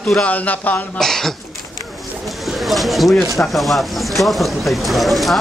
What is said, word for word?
Naturalna palma. Tu jest taka ładna. Co to tutaj?